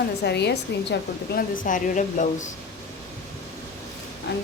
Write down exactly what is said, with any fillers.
அந்த சாரியை ஸ்க்ரீன்ஷாட் கொடுத்துக்கலாம். அந்த சாரியோட ப்ளவுஸ்